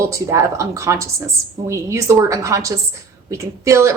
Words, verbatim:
to that of unconsciousness. When we use the word unconscious, we can feel it